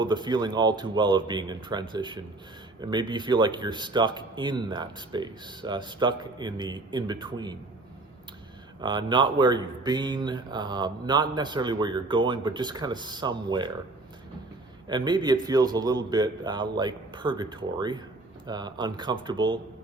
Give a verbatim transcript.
The feeling all too well of being in transition, and maybe you feel like you're stuck in that space, uh, stuck in the in-between, uh, not where you've been, um, not necessarily where you're going, but just kind of somewhere. And maybe it feels a little bit uh, like purgatory, uh, uncomfortable,